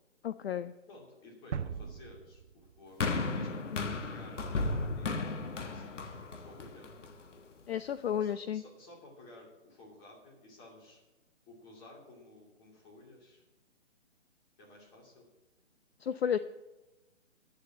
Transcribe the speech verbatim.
Ok. Pronto, e depois para fazeres o fogo, tens que pegar em. Sabes o que é folha? É só Só, folhas, sim. só, só para pegar o fogo rápido e sabes o que usar como, como folhas, que é mais fácil. São folhas.